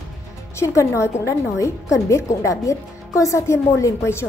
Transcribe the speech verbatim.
Chuyện cần nói cũng đã nói, cần biết cũng đã biết, còn sao Thiên Môn liền quay trở